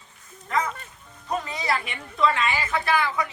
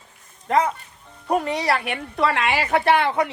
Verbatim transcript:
แล้วพรุ่งนี้อยากเห็นตัวไหนข้าวเจ้าข้าวเหนียว